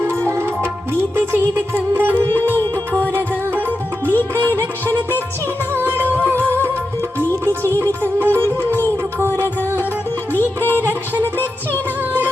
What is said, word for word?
నీతి జీవితం నీకు కోరగా నీకై రక్షణ తెచ్చినాడు. నీతి జీవితం నీవు కోరగా నీకై రక్షణ తెచ్చినాడు.